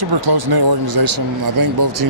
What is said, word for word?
Super close-knit organization. I think both teams